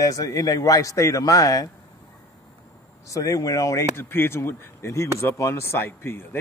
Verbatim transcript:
as a, in their right state of mind. So they went on, ate the pigeon, with, and he was up on the psych pill. They